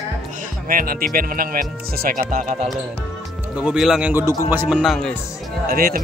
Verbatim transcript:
Men, anti band menang men, sesuai kata-kata lo. Udah gue bilang yang gue dukung pasti menang guys. Tadi